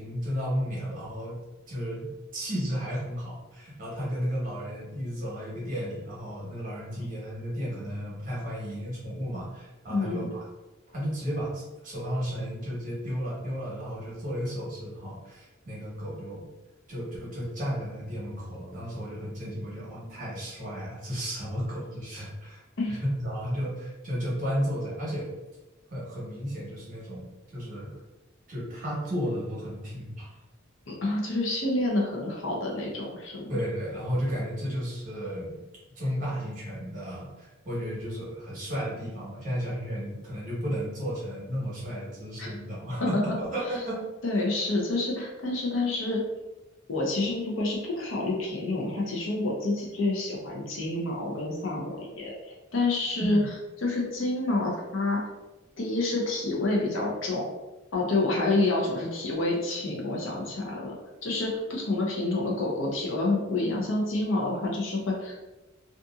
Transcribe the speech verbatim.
追到梦里了，然后就是气质还很好，然后他跟那个老人一直走到一个店里，然后那个老人听见那个店可能不太欢迎宠物嘛，然后他就把他就直接把手上的绳就直接丢了丢了，然后就做了一个手势，然后那个狗就就就就站在那个店门口了。当时我就很震惊，我觉得哇太帅了，这是什么狗这是？然后就就就端坐在，而且很很明显就是那种就是就是他做的都很挺拔。啊，就是训练的很好的那种，是吗？对对，然后就感觉这就是中大型犬的，我觉得就是很帅的地方。现在小型犬可能就不能做成那么帅的姿势，你知道吗？对，是，就是，但是，但是，我其实如果是不考虑品种的话，其实我自己最喜欢金毛跟萨摩耶。但是，就是金毛它第一是体味比较重，哦，对，我还有一个要求是体味轻，我想起来了，就是不同的品种的狗狗体味会不一样，像金毛的话就是会